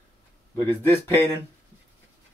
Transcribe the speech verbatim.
Because this painting